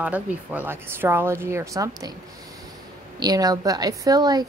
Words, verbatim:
thought of before, like astrology or something, you know. But I feel like